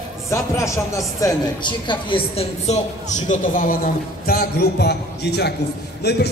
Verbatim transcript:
Zapraszam na scenę. Ciekaw jestem, co przygotowała nam ta grupa dzieciaków. No i proszę